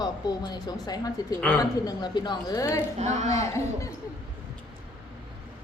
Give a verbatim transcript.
ปูมันสงสัยเขาสิถือว่าวันที่หนึ่งแล้วพี่น้องเอ้ยน้องแม่